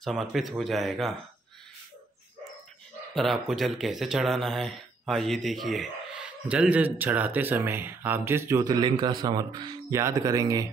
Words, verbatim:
समर्पित हो जाएगा। और आपको जल कैसे चढ़ाना है, आइए देखिए। जल चढ़ाते समय आप जिस ज्योतिर्लिंग का समर्प याद करेंगे